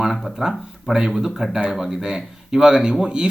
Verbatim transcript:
ಪ್ರಮಾಣ ಪತ್ರ ಪಡೆಯುವುದು ಕಡ್ಡಾಯವಾಗಿದೆ. ಇವಾಗ ನೀವು ಈ